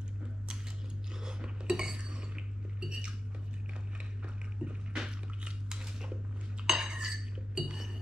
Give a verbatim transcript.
(no speech)